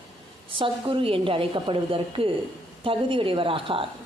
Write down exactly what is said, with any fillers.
சத்குரு என்று அழைக்கப்படுவதற்கு தகுதியுடையவராகார்.